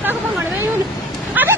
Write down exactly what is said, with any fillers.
Ako pa, ano ba yun?